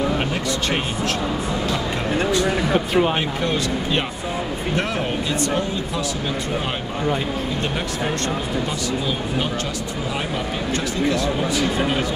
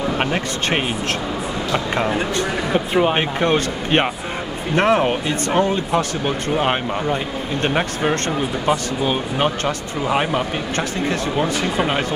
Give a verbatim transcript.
an exchange account. But through I M A P? Because, yeah, now it's only possible through I M A P. Right. In the next version it will be possible not just through I M A P, just in case you want to synchronize